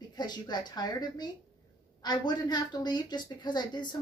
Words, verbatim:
because you got tired of me. I wouldn't have to leave just because I did some